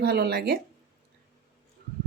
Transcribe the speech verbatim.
ভালো লাগে।